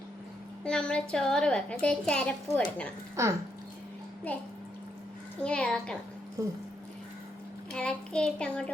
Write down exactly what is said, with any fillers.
നമ്മൾ ചോറ് വെക്കണം, ചരപ്പ് കൊടുക്കണം. ആ ഇങ്ങനെ ഇളക്കണം, ഇളക്കിയിട്ട് അങ്ങോട്ട്